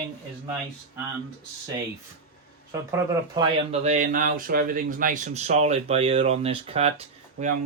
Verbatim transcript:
is nice and safe. So I'll put a bit of ply under there now so everything's nice and solid by here on this cut. We haven't